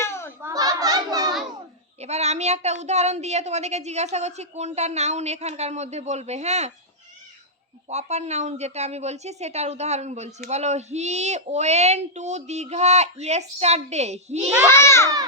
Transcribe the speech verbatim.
এবার আমি একটা উদাহরণ দিয়ে তোমাদেরকে জিজ্ঞাসা করছি কোনটা নাউন এখানকার মধ্যে বলবে। হ্যাঁ, প্রপার নাউন যেটা আমি বলছি সেটার উদাহরণ বলছি। বলো, he went to Digha yesterday. He